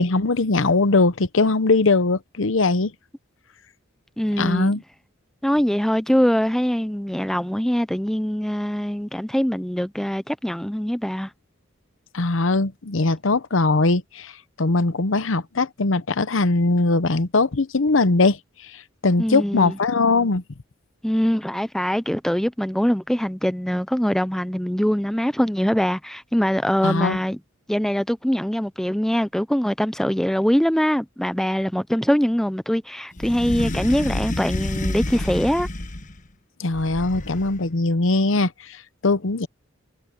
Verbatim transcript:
không có đi nhậu được thì kêu không đi được, kiểu vậy. Ờ. Ừ, nói vậy thôi chứ thấy nhẹ lòng quá ha, tự nhiên à, cảm thấy mình được à, chấp nhận hơn với bà. Ờ, vậy là tốt rồi. Tụi mình cũng phải học cách để mà trở thành người bạn tốt với chính mình đi. Từng chút một, Ừ. phải không? Ừ, phải phải kiểu tự giúp mình cũng là một cái hành trình, ờ, có người đồng hành thì mình vui mình ấm áp hơn nhiều hả bà. Nhưng mà ờ Ờ, mà dạo này là tôi cũng nhận ra một điều nha, kiểu có người tâm sự vậy là quý lắm á, bà bà là một trong số những người mà tôi tôi hay cảm giác là an toàn để chia sẻ á. trời ơi, cảm ơn bà nhiều nghe. Tôi cũng vậy.